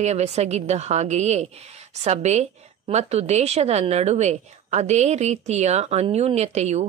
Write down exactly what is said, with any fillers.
ಕಾರ್ಯವೆಸಗಿದ್ದ ಹಾಗೆಯೇ ಸಭೆ ಮತ್ತು ದೇಶದ ನಡುವೆ ಅದೇ ರೀತಿಯ ಅನ್ಯೋನ್ಯತೆಯು